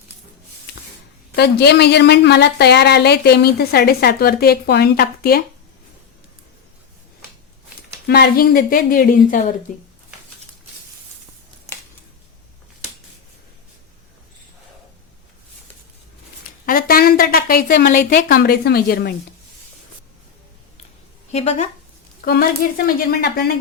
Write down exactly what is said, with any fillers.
तर जे मेजरमेंट मला तयार आलंय ते मी इथे साडेसात वरती एक पॉइंट टाकतेय, मार्जिन देते दीड इंचावरती. आता त्यानंतर टाकायचंय मला इथे कमरेचं मेजरमेंट. हे बघा, कमर घेरचं मेजरमेंट आपल्याला